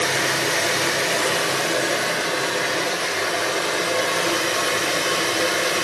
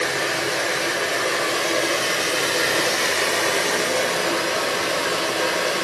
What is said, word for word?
(no speech)